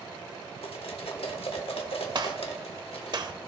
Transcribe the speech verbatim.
(no speech)